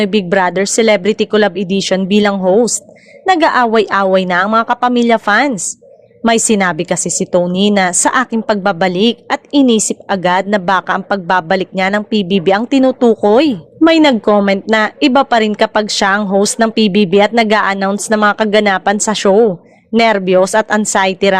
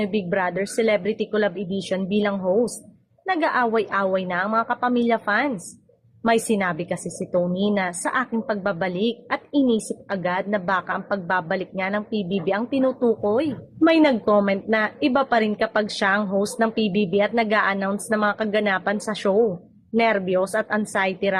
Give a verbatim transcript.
Big Brother Celebrity Collab Edition bilang host. Nag-aaway-away na ang mga kapamilya fans. May sinabi kasi si Tony na sa aking pagbabalik at inisip agad na baka ang pagbabalik niya ng P B B ang tinutukoy. May nag-comment na iba pa rin kapag siya ang host ng P B B at nag-a-announce ng mga kaganapan sa show. Nervyos at anxiety